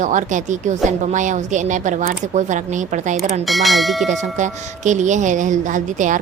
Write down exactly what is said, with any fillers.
और कहती है कि उसे अनुपमा या उसके नए परिवार से कोई फ़र्क नहीं पड़ता। इधर अनुपमा हल्दी की रस्म के लिए हल्दी तैयार